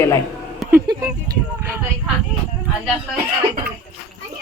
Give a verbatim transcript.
केलाय